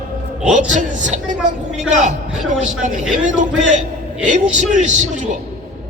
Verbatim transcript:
오천삼백만 국민과 팔백오십만 해외 동포의 애국심을 심어주고